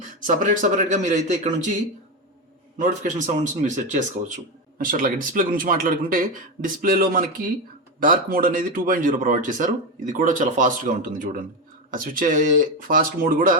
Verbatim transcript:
Separate సపరేట్గా మీరైతే ఇక్కడ నుంచి నోటిఫికేషన్ సౌండ్స్ని మీరు సెట్ చేసుకోవచ్చు. నెక్స్ట్ అట్లాగే డిస్ప్లే గురించి మాట్లాడుకుంటే డిస్ప్లేలో మనకి డార్క్ మోడ్ అనేది టూ పాయింట్ జీరో ప్రొవైడ్ చేశారు. ఇది కూడా చాలా ఫాస్ట్గా ఉంటుంది చూడండి. ఆ స్విచ్ ఫాస్ట్ మోడ్ కూడా